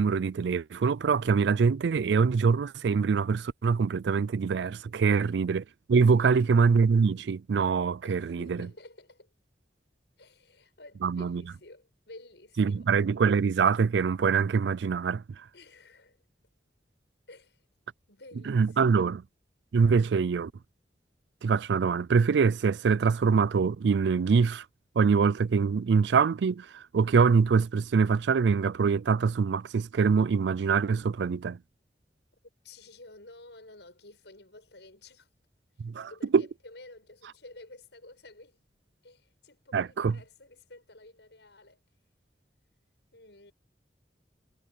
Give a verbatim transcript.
numero di telefono, però chiami la gente e ogni giorno sembri una persona completamente diversa. Che ridere. O i vocali che mandi agli amici? No, che ridere. Oddio, Mamma mia. bellissimo, Sì, bellissimo. mi farei di quelle risate che non puoi neanche immaginare. Bellissimo. Allora, invece io ti faccio una domanda. Preferiresti essere trasformato in GIF ogni volta che in- inciampi o che ogni tua espressione facciale venga proiettata su un maxi schermo immaginario sopra di te? Oddio, no, no, no, GIF ogni volta che inciampo. Anche perché più o meno già succede questa cosa qui. C'è poco di Ecco. diverso rispetto alla vita reale. Mm.